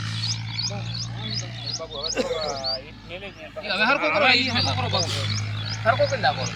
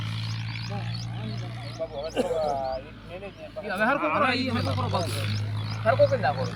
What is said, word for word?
બાબુ હવે તો મેનેજમેન્ટ હવે હરકો કરો ઈ હરકો કરો બાબુ હરકો કરી નાખો